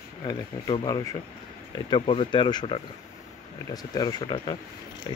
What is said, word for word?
এই দেখেন এটাও বারোশো, এটা পড়বে তেরোশো টাকা, এটা আছে তেরোশো টাকা।